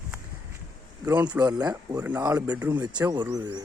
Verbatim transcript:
ground ஃப்ளோரில் ஒரு நாலு பெட்ரூம் வச்ச ஒரு